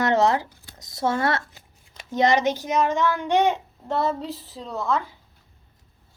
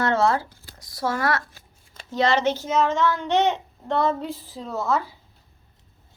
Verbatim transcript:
var. Sonra yerdekilerden de daha bir sürü var.